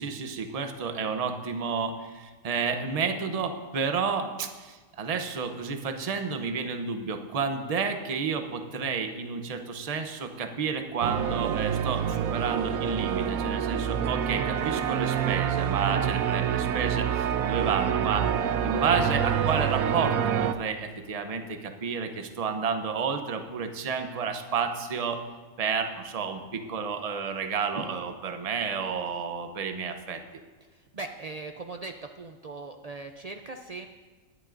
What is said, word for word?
Sì, sì, sì, questo è un ottimo eh, metodo, però adesso così facendo mi viene il dubbio, quand'è che io potrei in un certo senso capire quando eh, sto superando il limite, cioè nel senso, ok, capisco le spese, ma cioè, le, le spese dove vanno, ma in base a quale rapporto potrei effettivamente capire che sto andando oltre oppure c'è ancora spazio per, non so, un piccolo eh, regalo eh, o per me o per i miei affetti. Beh, eh, come ho detto appunto, eh, cerca se